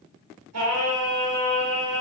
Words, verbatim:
(no speech)